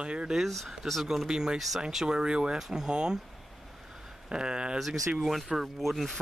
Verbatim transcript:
Here it is. This is going to be my sanctuary away from home. Uh, as you can see, we went for wooden